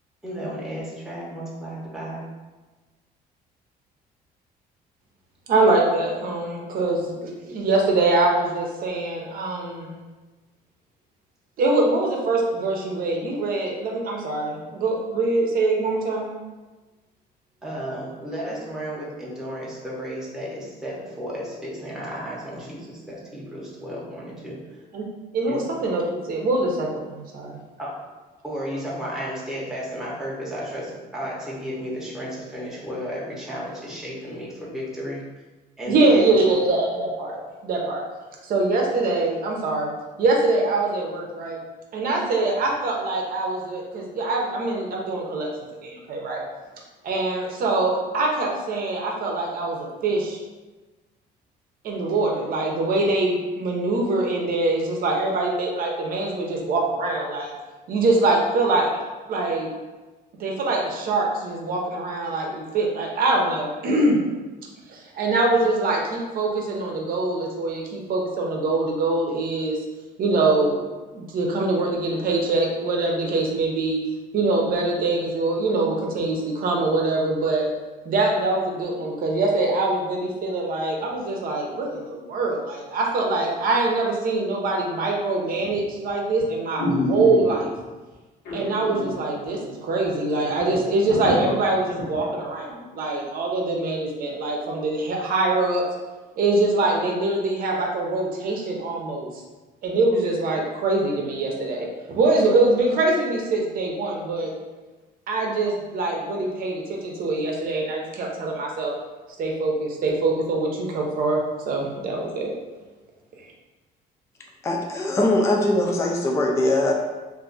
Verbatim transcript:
You know, add, subtract, multiply, divide. I like that. Um, cause yesterday I was just saying, um, it was, what was the first verse you read? You read. Let me. I'm sorry. Go read it. Say it one more time. Uh, let us run with endurance the race that is set before us, fixing our eyes on Jesus. That's Hebrews twelve, one and two. And, and it was something else you said. What was the second one? I'm sorry. Oh, or you talking about I am steadfast in my purpose. I trust God to give me the strength to finish well. Every challenge is shaping me for victory. And yeah, then, yeah, yeah, that, that part. That part. So yesterday, I'm sorry. Yesterday I was at work, right? And I said I felt like I was because I'm in. I'm doing collections again. Okay, right? And so I kept saying I felt like I was a fish in the water. Like the way they maneuver in there is just like everybody, they, like the management just walk around. Like you just like feel like like they feel like the sharks just walking around. Like you fit like I don't know. And I was just like keep focusing on the goal, Latoya. Keep focusing on the goal. The goal is you know to come to work to get a paycheck, whatever the case may be. You know better things will you know will continuously come or whatever, but. That that was a good one because yesterday I was really feeling like I was just like, what in the world? Like I felt like I ain't never seen nobody micromanage like this in my whole life, and I was just like, this is crazy. Like I just, it's just like everybody was just walking around, like all of the management, like from the higher ups. It's just like they literally have like a rotation almost, and it was just like crazy to me yesterday. Well, it's, it's been crazy to me since day one, but. I just like really paid attention to it yesterday, and I just kept telling myself, "Stay focused, stay focused on what you come for." So that was it. I um, I do know because I used to work there.